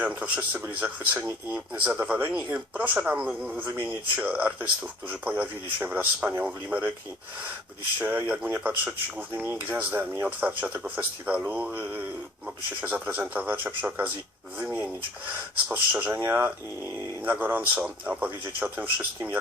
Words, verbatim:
To wszyscy byli zachwyceni i zadowoleni. Proszę nam wymienić artystów, którzy pojawili się wraz z panią w Limerick i byliście, jakby nie patrzeć, głównymi gwiazdami otwarcia tego festiwalu. Mogliście się zaprezentować, a przy okazji wymienić spostrzeżenia i na gorąco opowiedzieć o tym wszystkim, jak